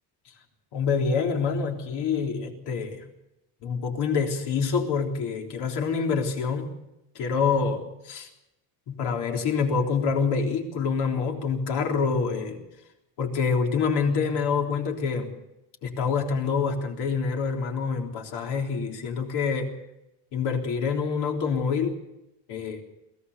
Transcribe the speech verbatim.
Hombre, bien, hermano, aquí este, un poco indeciso porque quiero hacer una inversión. Quiero para ver si me puedo comprar un vehículo, una moto, un carro, eh, porque últimamente me he dado cuenta que he estado gastando bastante dinero, hermano, en pasajes y siento que invertir en un automóvil eh,